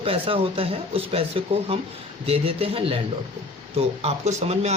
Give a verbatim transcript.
पैसा होता है उस पैसे को हम दे देते हैं लैंडलॉर्ड को। तो आपको समझ में